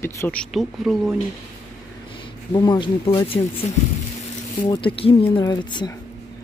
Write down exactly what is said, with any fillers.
пятьсот штук в рулоне. Бумажные полотенца. Вот такие мне нравятся.